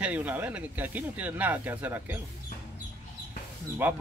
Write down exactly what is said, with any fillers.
de una vez que aquí no tiene nada que hacer aquello. Va